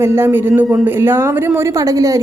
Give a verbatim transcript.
എല്ലാം ഇരുന്നു കൊണ്ട് എല്ലാവരും ഒരു പടകിലായിരിക്കും.